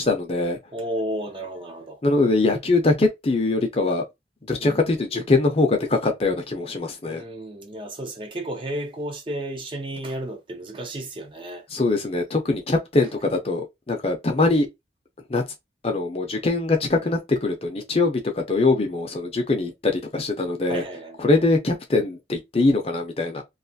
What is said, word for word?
したので、おー、なるほど、なるほど。なので野球だけっていうよりかは、どちらかというと受験の方がでかかったような気もしますね。うん、いや、そうですね。結構並行して一緒にやるのって難しいっすよね。そうですね。特にキャプテンとかだと、なんかたまに夏、あの、もう受験が近くなってくると日曜日とか土曜日もその塾に行ったりとかしてたのはいはいで、はい。これでキャプテンって言っていいのかなみたいな